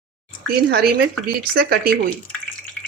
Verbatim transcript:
तीन हरी मिर्च बीच से कटी हुई,